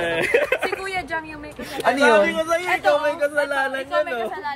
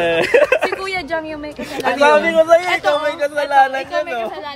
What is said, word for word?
Si Kuya Jam yung may kasalanan. Sabi ko sa'yo, ikaw may kasalanan. Ikaw may kasalanan.